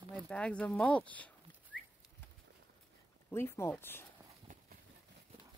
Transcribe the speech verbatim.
My bags of mulch. Leaf mulch.